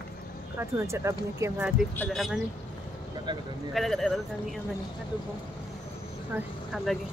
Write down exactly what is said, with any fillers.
kathuna chadabne camera di fadara mani kada kada kada ni amani adu bo hai halage